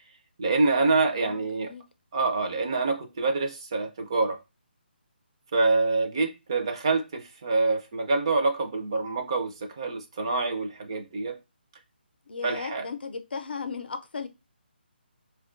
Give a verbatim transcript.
لإن أنا يعني أوكي. آه، آه، لإن أنا كنت بادرس تجارة، فجيت دخلت في في مجال له علاقة بالبرمجة والذكاء الاصطناعي والحاجات ديّة، ياه! ده فالح أنت جبتها من أقصى